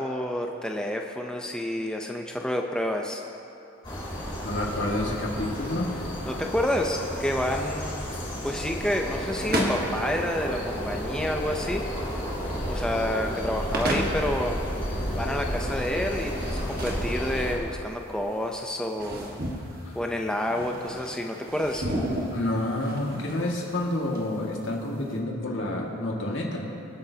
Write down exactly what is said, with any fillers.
por teléfonos y hacen un chorro de pruebas. No recuerdo ese capítulo. ¿No te acuerdas? Que van, pues sí, que no sé si el papá era de la compañía o algo así, o sea, que trabajaba ahí, pero van a la casa de él y empiezan a competir de buscando cosas o, o en el agua, cosas así, ¿no te acuerdas? No, ¿qué no es cuando están compitiendo por la motoneta?